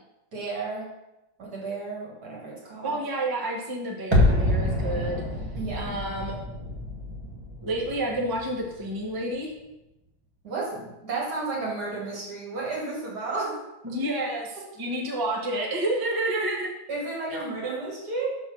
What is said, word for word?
Bear or The Bear, whatever it's Oh, called. yeah, yeah, I've seen The Bear, The Bear is good. Yeah. Um lately, I've been watching The Cleaning Lady. What's that sounds like a murder mystery. What is this about? Yes, you need to watch it. Is it like a murder mystery?